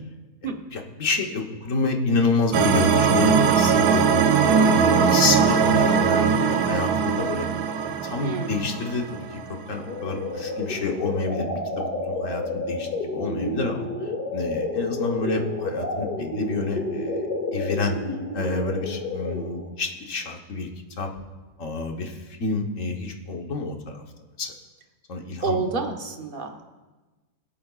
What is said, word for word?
Eee, ya, bir şey okudum ve inanılmaz böyle yaratıcılığını hissettim. Eee, sinema hayatımı da böyle tam Hımm. değiştirdi tabii ki. Kökten o kadar güçlü bir şey olmayabilir. Bir kitap okudum, hayatımı değişti gibi olmayabilir ama, eee, en azından böyle hayatımı belli bir yöne, eee, eviren, eee, böyle bir, ımm, işte, şarkı, bir kitap, aaa, bir film, eee, hiç oldu mu o tarafta mesela? Sana ilham Oldu aslında.